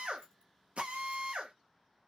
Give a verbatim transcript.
(no speech)